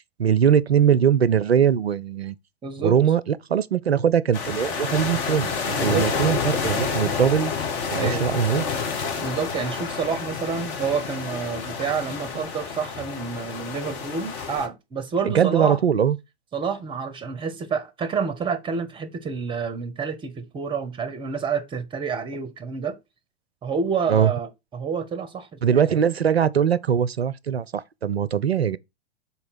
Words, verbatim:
مليون اتنين مليون بين الريال و... وروما، بالظبط. لا خلاص ممكن اخدها كانتقال واخليه في روما. لكن لما يكون بالظبط. الفرق ض- متدبل خلاص ايوه. لا انا هروح. بالظبط، يعني شوف صلاح مثلا، هو كان بتاع لما اتطرد صح من من ليفربول قعد، بس برضه اتجدد على صلاح طول اه. صلاح ما اعرفش، انا بحس فا- فاكر لما طلع اتكلم في حته المينتاليتي في الكوره ومش عارف ايه، والناس قعدت تتريق عليه والكلام ده. هو اه هو طلع صح في ودلوقتي الاخر. الناس راجعه تقول لك هو صلاح طلع صح، طب ما هو طبيعي يا جدع.